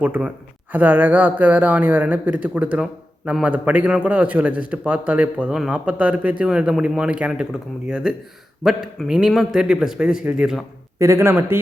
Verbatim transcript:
போட்டுருவேன். அது அழகாக அக்கா வேறு ஆணி வேறுன்னு பிரித்து கொடுத்துரும். நம்ம அதை படிக்கணும்னு கூட அவசியம் இல்லை, ஜஸ்ட்டு பார்த்தாலே போதும். நாற்பத்தாறு பேஜும் எழுத முடியுமான்னு கேரண்டி கொடுக்க முடியாது, but minimum thirty plus pages எழுதிடலாம். பிறகு நம்ம டி